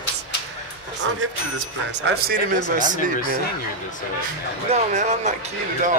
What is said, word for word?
I'm hip to this place. I've seen him in my sleep, man. I've never seen you this way, man. No, man, I'm not keen at all.